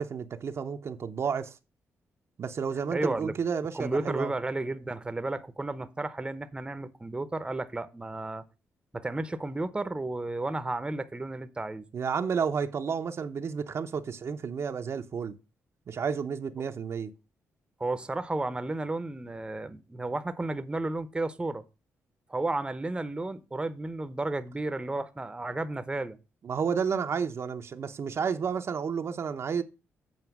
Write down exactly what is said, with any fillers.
ان التكلفه ممكن تتضاعف، بس لو زي ما انت ايوه بتقول كده يا باشا يبقى الكمبيوتر حلو بيبقى قوي. غالي جدا، خلي بالك. وكنا بنقترح عليه ان احنا نعمل كمبيوتر، قال لك لا، ما ما تعملش كمبيوتر و... وانا هعمل لك اللون اللي انت عايزه. يا عم لو هيطلعوا مثلا بنسبه خمسة وتسعين في المية يبقى زي الفل، مش عايزه بنسبه مية في المية. هو الصراحة هو عمل لنا لون، آه، هو احنا كنا جبنا له لون كده صورة، فهو عمل لنا اللون قريب منه بدرجة كبيرة، اللي هو احنا عجبنا فعلا. ما هو ده اللي انا عايزه، انا مش بس مش عايز بقى مثلا اقول له مثلا عايز